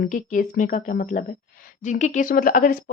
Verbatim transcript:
उनके केस में का क्या मतलब है? जिनके केस में मतलब अगर इस